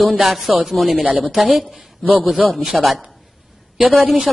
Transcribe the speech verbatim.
در سازمان ملل متحد واگذار می شود. یادآوری می شود